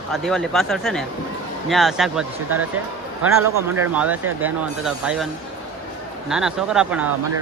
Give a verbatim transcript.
આ દિવાલની પાછળ છે ને ત્યાં શાકભાજી સુધારે છે. ઘણા લોકો મંડળમાં આવે છે, બહેનો તથા ભાઈઓ, નાના છોકરા પણ મંડળ